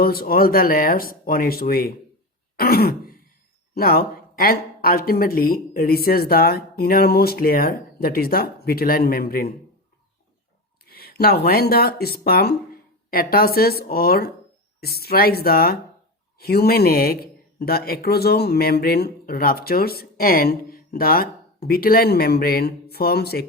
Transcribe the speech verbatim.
all the layers on its way. Now, and ultimately reaches the innermost layer, that is the vitelline membrane. Now, when the sperm attaches or strikes the human egg, the acrosome membrane ruptures and the vitelline membrane forms a